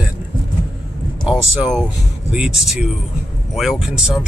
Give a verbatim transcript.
and also leads to oil consumption.